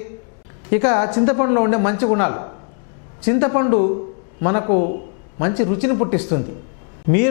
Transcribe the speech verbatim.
ఇక చింతపండులో ఉండే మంచి గుణాలు. చింతపండు మనకు మంచి రుచిని పుట్టిస్తుంది. మీరు